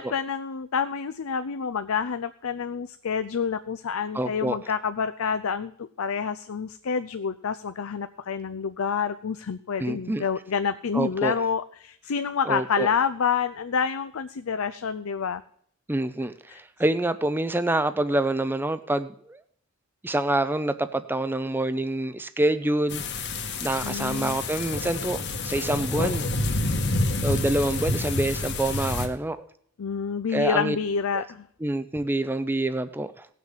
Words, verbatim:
Po ka ng tama yung sinabi mo, maghahanap ka ng schedule na kung saan kayo Opo. magkakabarkada ang tu parehas yung schedule ta's maghahanap pa kayo ng lugar kung saan puwedeng Mm. gaw ganapin yung Opo. laro, sinong Opo. makakalaban, ang dami mong konsiderasyon, 'di ba? Mhm. Ayun nga po, minsan nakakapaglaro naman ako 'pag isang araw natapat ako ng morning schedule, nakakasama ako. Pero minsan po sa isang buwan o dalawang buwan, isang beses lang po ako makakalaro. Hmm, Kaya ang hi bihirang-bihira. mm, bihirang-bihira po.